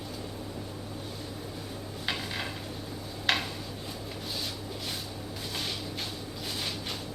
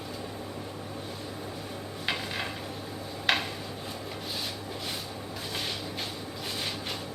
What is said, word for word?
(no speech)